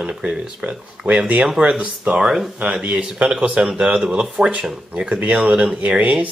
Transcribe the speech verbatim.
in the previous spread. We have the Emperor, the Star, uh, the Ace of Pentacles, and uh, the Wheel of Fortune. You could begin with an Aries,